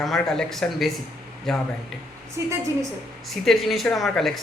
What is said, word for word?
আমার কালেকশন বেশি জামা প্যান্টে, শীতের জিনিসের শীতের জিনিসের আমার কালেকশন